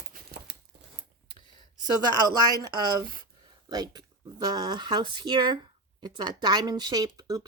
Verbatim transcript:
So the outline of like the house here, it's a diamond shape. Oops,